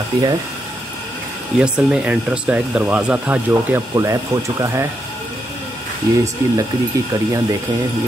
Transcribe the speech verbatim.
आती है। ये असल में एंट्रेंस का एक दरवाज़ा था जो कि अब कोलैप्स हो चुका है। ये इसकी लकड़ी की कड़ियाँ देखें।